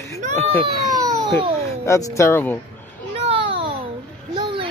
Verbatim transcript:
No! That's terrible.